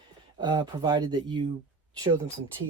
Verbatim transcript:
uh, provided that you show them some teeth.